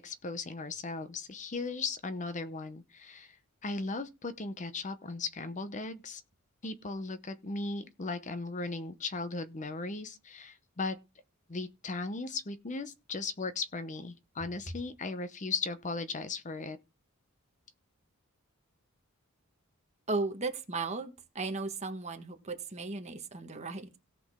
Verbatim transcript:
exposing ourselves. Here's another one. I love putting ketchup on scrambled eggs. People look at me like I'm ruining childhood memories, but the tangy sweetness just works for me. Honestly, I refuse to apologize for it. Oh, that's mild. I know someone who puts mayonnaise on the rice.